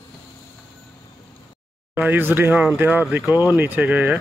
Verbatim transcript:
Guys Rihan ते हार्दिक नीचे गए हैं।